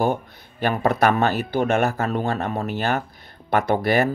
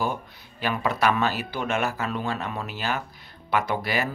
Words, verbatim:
Yang pertama itu adalah kandungan amoniak, patogen,